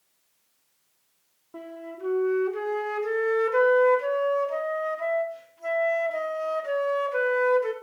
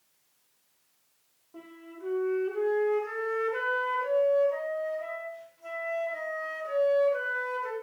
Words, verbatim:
(no speech)